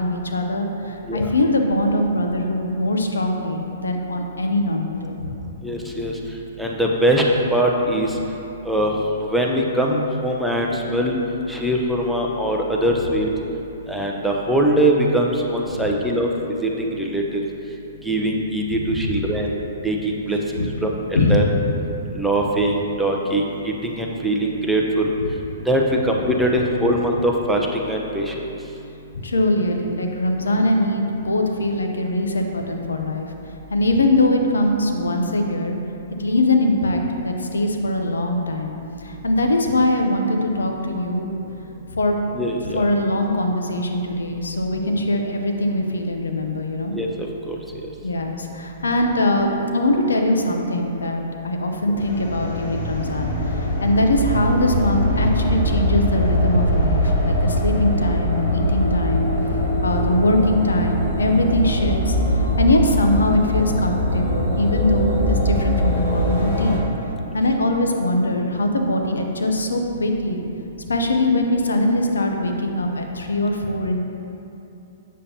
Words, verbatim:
each other, I feel the bond of brotherhood more strongly than on any normal day. Yes, yes. And the best part is uh, when we come home and smell sheer khurma or other sweets, and the whole day becomes one cycle of visiting relatives, giving Eid to children, taking blessings from elder, laughing, talking, eating, and feeling grateful that we completed a whole month of fasting and patience. Truly, like Ramzan and Eid both feel like a reset button for life. And even though it comes once a year, it leaves an impact that stays for a long time. And that is why I wanted to talk to you for Yeah, yeah. for a long conversation today so we can share everything we feel and remember, you know. Yes, of course, yes. Yes. And um, I want to tell you something that I often think about during Ramzan, and that is how this month actually changes the rhythm of life, like the sleeping time, eating time, uh, the working time, everything shifts, and yet somehow it feels comfortable, even though it is different from the normal routine. And I always wonder how the body adjusts so quickly, especially when we suddenly start waking up at three or four in